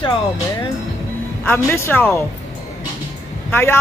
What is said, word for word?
Y'all, man. I miss y'all. How y'all?